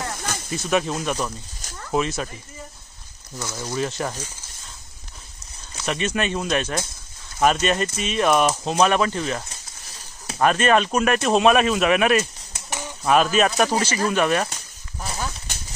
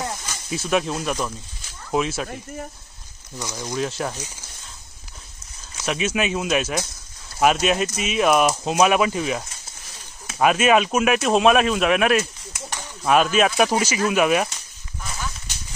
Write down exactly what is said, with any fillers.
ती सुद्धा घेऊन जातो आम्ही होळीसाठी। हे बघा एवढी अशी आहेत, सगळीच नाही घेऊन जायचं आहे, अर्धी आहे ती होमाला पण ठेवूया, अर्धी हलकुंड आहे ती होमाला घेऊन जाऊया ना रे, अर्धी आत्ता थोडीशी घेऊन जाऊया।